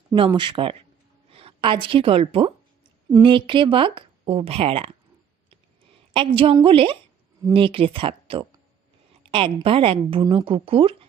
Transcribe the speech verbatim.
নমস্কার। আজকের গল্প নেকড়ে বাঘ ও ভেড়া। এক জঙ্গলে নেকড়ে থাকত। একবার এক বুনো কুকুর